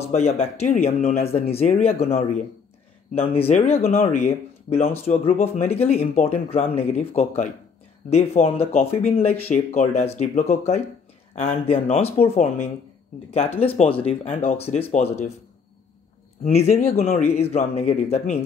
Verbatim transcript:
by a bacterium known as the Neisseria gonorrhoeae. Now, Neisseria gonorrhoeae belongs to a group of medically important gram-negative cocci. They form the coffee bean-like shape called as diplococci, and they are non-spore forming, catalase positive and oxidase positive. Neisseria gonorrhoeae is gram-negative. That means